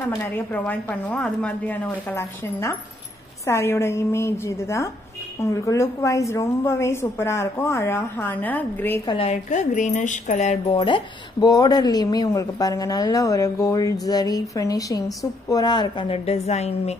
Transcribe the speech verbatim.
நம்ம நிறைய ப்ரொவைட் பண்ணுவோம். அது மாதிரியான ஒரு கலெக்ஷன் தான். சாரியோட இமேஜ் இதுதான். உங்களுக்கு லுக் வைஸ் ரொம்பவே சூப்பராக இருக்கும். அழகான கிரே கலருக்கு கிரீனிஷ் கலர் பார்டர். பார்டர்லேயுமே உங்களுக்கு பாருங்கள் நல்ல ஒரு கோல்ட் ஜரி ஃபினிஷிங் சூப்பராக இருக்குது அந்த டிசைனுமே.